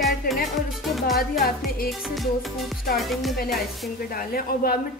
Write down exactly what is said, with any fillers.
add करना है और उसके बाद ही आपने एक से दो स्कूप स्टार्टिंग में पहले आइसक्रीम के डालने हैं और बाद में